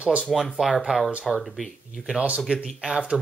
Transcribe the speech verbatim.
plus one firepower is hard to beat. You can also get the aftermarket